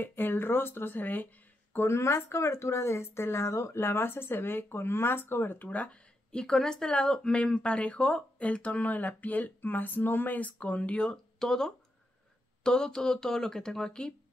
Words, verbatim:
El rostro se ve con más cobertura de este lado, la base se ve con más cobertura y con este lado me emparejó el tono de la piel, más no me escondió todo, todo, todo, todo lo que tengo aquí,